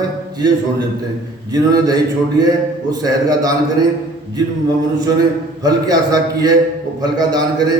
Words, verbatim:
चीज़ें छोड़ देते हैं। जिन्होंने दही छोड़ी है वो शहद का दान करें। जिन मनुष्यों ने फल की आशा की है वो फल का दान करें।